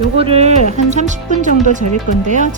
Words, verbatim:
요거를 한 삼십 분 정도 절일 건데요.